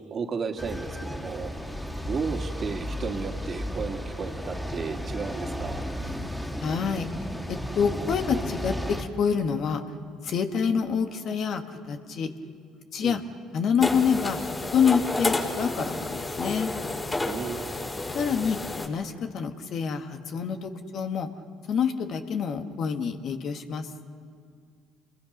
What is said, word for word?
お伺いしたいんですけども、どうして人によって声の聞こえ方って違うんですか？はい。えっと、声が違って聞こえるのは、声帯の大きさや形、口や鼻の骨が人によって違うからなんですね。うーん。さらに、話し方の癖や発音の特徴も、その人だけの声に影響します。